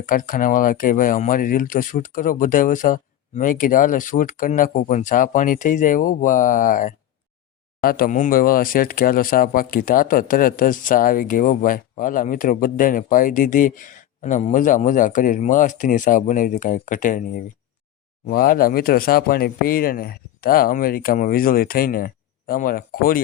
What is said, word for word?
કારખાનાવાળા કહે ભાઈ અમારી રીલ તો શૂટ કરો બધા વસા. મેં કીધું હાલો શૂટ કરી નાખું પણ ચા પાણી થઈ જાય. ઓ ભાઈ હા તો મુંબઈવાળા શેઠ કે હાલો ચા પાકી. તા તો તરત જ ચા આવી ગઈ. ઓ ભાઈ વાલા મિત્રો બધાને પાઈ દીધી અને મજા મજા કરી મસ્તની ચા બનાવી દીધી, કાંઈ ઘટે નહીં એવી. વાલા મિત્રો ચા પાણી પી ને તા અમેરિકામાં વીજળી થઈને તમારા ખોડી